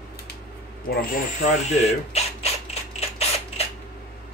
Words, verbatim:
what I'm going to try to do